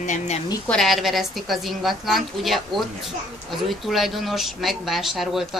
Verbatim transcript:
Nem, nem. Mikor árverezték az ingatlant, ugye ott az új tulajdonos megvásárolta